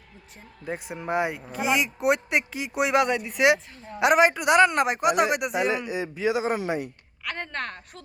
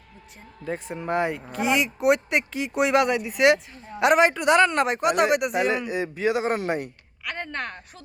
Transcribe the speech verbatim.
দেখছেন ভাই কি কইতে কি কই বাজাই দিছে। আরে ভাই একটু দাঁড়ান না ভাই, কথা কইতাছি। বিয়ে তো করেন নাই? আরে না।